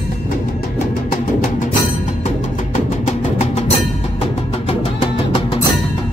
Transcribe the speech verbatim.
(no speech)